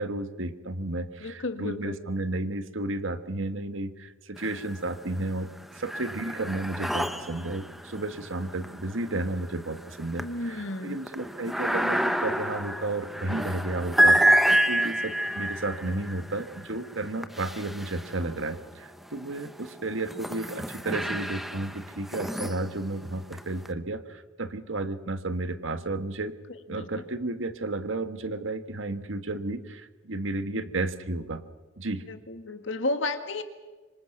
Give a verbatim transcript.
रोज़ देखता हूँ मैं। बिल्कुल, रोज़ मेरे बिल्कुल। सामने नई-नई स्टोरीज़ आती हैं, नई-नई सिचुएशंस आती हैं और सबसे डील करना मुझे बहुत पसंद है। सुबह से शाम तक बिज़ी रहना मुझे बहुत पसंद है। तो ये हुँ। मुझे लगता है कि अगर मैं ये कर रहा होता और कहीं रह गया होता, तो ये सब मेरे साथ नहीं होता, जो करना वाक़ई अब मुझे अच्छा लग रहा है। तो मैं उस फेलियर को भी एक अच्छी तरह से भी देखता हूँ कि ठीक है, अच्छा रहा जो मैं वहाँ पर फेल कर गया, तभी तो आज इतना सब मेरे पास है और मुझे बिल्कुल, अ, बिल्कुल। करते हुए भी अच्छा लग रहा है और मुझे लग रहा है कि हाँ, इन फ्यूचर भी ये मेरे लिए बेस्ट ही होगा। जी। बिल्कुल, बिल्कुल, वो बात नहीं